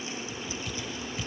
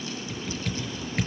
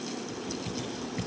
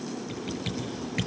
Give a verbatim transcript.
(no speech)